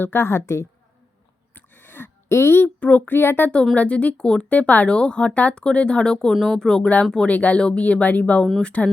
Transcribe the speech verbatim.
হালকা হাতে। এই প্রক্রিয়াটা তোমরা যদি করতে পারো, হঠাৎ করে ধরো কোনো প্রোগ্রাম পড়ে গেল, বিয়েবাড়ি বা অনুষ্ঠান